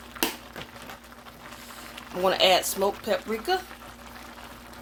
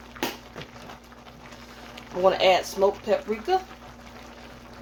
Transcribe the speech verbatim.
I'm going to add smoked paprika.